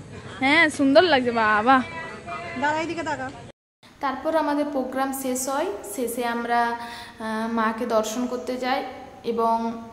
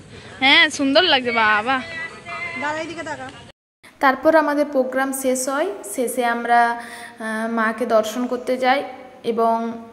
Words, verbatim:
হ্যাঁ সুন্দর লাগছে বাবা। দাঁড়াই দিকে দেখা। তারপর আমাদের প্রোগ্রাম শেষ হয়, শেষে আমরা মাকে দর্শন করতে যাই এবং